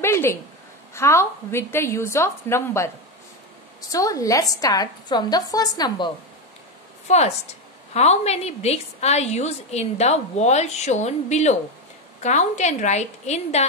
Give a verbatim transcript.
building. How? With the use of number. So let's start from the first number. First, how many bricks are used in the wall shown below? Count and write in the